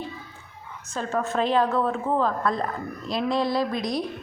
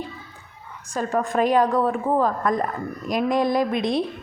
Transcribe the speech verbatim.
ಸ್ವಲ್ಪ ಫ್ರೈ ಆಗೋವರೆಗೂ ಅಲ್ಲಿ ಎಣ್ಣೆಯಲ್ಲೇ ಬಿಡಿ.